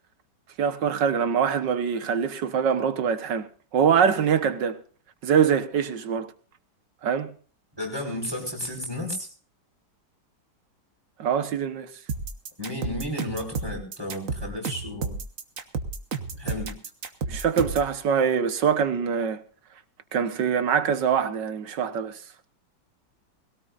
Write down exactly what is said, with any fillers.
في افكار خارجه لما واحد ما بيخلفش وفجاه مراته بقت حامل وهو عارف ان هي كدابه، زيه زي في ايش ايش برضه. فاهم؟ ده ده من مسلسل سيد الناس. اه سيد الناس. مين مين اللي مراته كانت ما بتخلفش وحملت؟ مش فاكر بصراحه اسمها ايه، بس هو كان كان في معاه كذا واحده يعني، مش واحده بس.